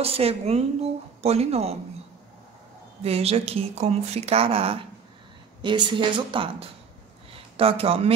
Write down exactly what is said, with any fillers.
o segundo polinômio. Veja aqui como ficará esse resultado. Então, aqui, ó,